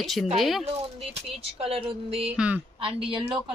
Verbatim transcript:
వచ్చింది, peach colour ఉంది and yellow